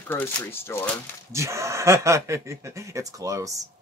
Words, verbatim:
grocery store. It's close.